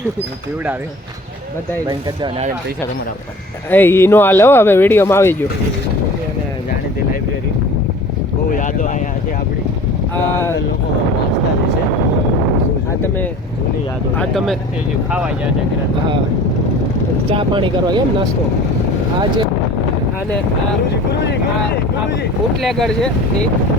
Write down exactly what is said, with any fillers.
પીવડાવે બધા બંધ કરી દેવાના આગળ પૈસા તમારા આપવાના. એ ઈ નો હાલે હો, હવે વિડીયોમાં આવી ગયો. અને જાણીતી લાઇબ્રેરી બહુ યાદો અહીંયા છે આપણી. આ લોકો વાંચતા છે. આ તમે જૂની યાદો. આ તમે ખાવા ગયા છે. હા, ચા પાણી કરવા કેમ નાસ્તો. આ જે અને આ બુટલેગર છે એ